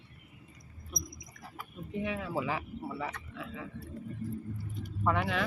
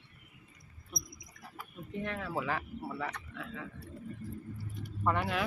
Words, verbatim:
พี่แห้งอ่ะหมดละหมดละอ่ะพอแล้วนะ